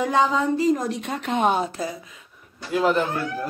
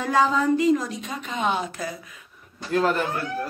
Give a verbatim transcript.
lavandino di cacate. Io vado a vedere.